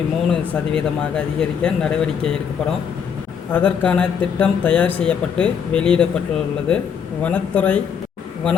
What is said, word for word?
மூணு சதவீதமாக அதிகரிக்க நடவடிக்கை எடுக்கப்படும். அதற்கான திட்டம் தயார் செய்யப்பட்டு வெளியிடப்பட்டுள்ளது. வனத்துறை